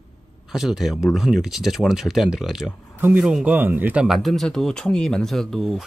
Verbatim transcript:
하셔도 돼요. 물론 여기 진짜 총알은 절대 안 들어가죠. 흥미로운 건 일단 만듦새도 총이 만듦새도